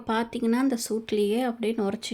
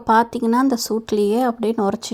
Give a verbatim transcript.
பார்த்திங்கன்னா அந்த சூட்லேயே அப்படியே நுரைச்சி